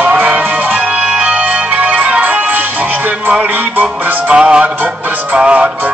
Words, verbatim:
Jde malý bobr spát, bobr spát, bobr